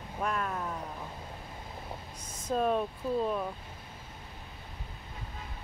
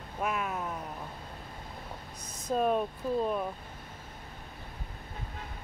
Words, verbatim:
Wow, so cool.